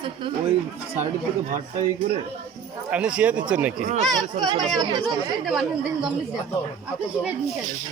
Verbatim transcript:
ওই সাইডের থেকে ভাতটা এই করে আপনি শিয়া দিচ্ছেন নাকি?